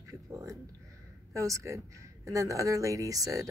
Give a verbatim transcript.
people, and that was good. And then the other lady said